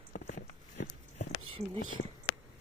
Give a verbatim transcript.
Şimdi